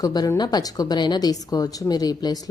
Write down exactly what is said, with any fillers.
కొబ్బరి ఉన్న పచ్చి కొబ్బరి అయినా తీసుకోవచ్చు మీరు ఈ ప్లేస్లో.